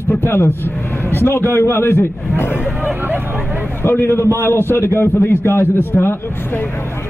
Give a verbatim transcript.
to tell us. It's not going well, is it? Only another mile or so to go for these guys at the start.